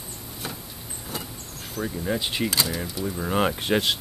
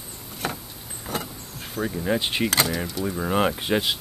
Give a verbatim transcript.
Freaking, that's cheap, man, believe it or not, because that's